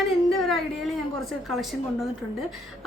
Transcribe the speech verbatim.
ഞാൻ എൻ്റെ ഒരു ഐഡിയയിൽ ഞാൻ കുറച്ച് കളക്ഷൻ കൊണ്ടുവന്നിട്ടുണ്ട്.